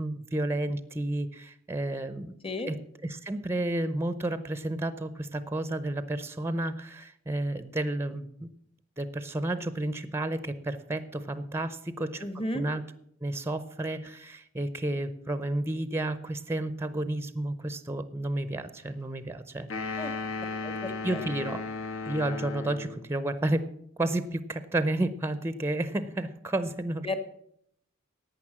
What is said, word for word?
Mhmm, violenti, ehm, Sì. è è sempre molto rappresentato questa cosa della persona ehm, del mhmm, del personaggio principale che è perfetto, fantastico, c'è qualcun Mh-mh. altro che ne soffre e che prova invidia, queste antagonismo, questo non mi piace, non mi piace. Okay, Io ti perfetto. dirò, io al giorno d'oggi continuo a guardare quasi più cartoni animati che cose nor